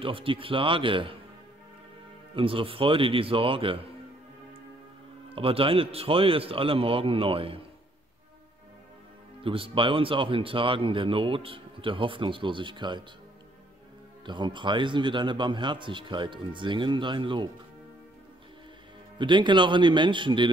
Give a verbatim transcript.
auf die Klage, unsere Freude die Sorge. Aber deine Treue ist alle Morgen neu. Du bist bei uns auch in Tagen der Not und der Hoffnungslosigkeit. Darum preisen wir deine Barmherzigkeit und singen dein Lob. Wir denken auch an die Menschen, denen